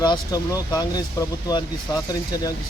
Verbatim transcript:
రాష్ట్రంలో కాంగ్రెస్ ప్రభుత్వానికి సహకరించడానికి